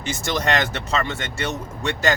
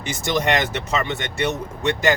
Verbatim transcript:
He still has departments that deal with that